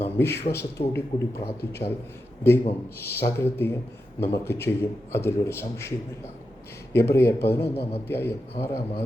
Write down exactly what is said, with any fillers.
നാം വിശ്വാസത്തോടു കൂടി പ്രാർത്ഥിച്ചാൽ ദൈവം സകലത്തെയും നമുക്ക് ചെയ്യും, അതിലൊരു സംശയമില്ല. എബ്രായർ പതിനൊന്നാം അധ്യായം ആറാം